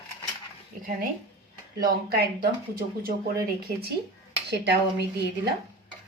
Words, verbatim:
এখানে লঙ্কা একদম কুচো কুচো করে রেখেছি, সেটাও আমি দিয়ে দিলাম।